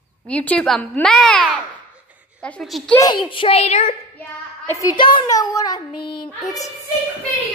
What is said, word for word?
YouTube, I'm mad! That's what you get, you traitor! Yeah, I if you don't know what I mean, it's...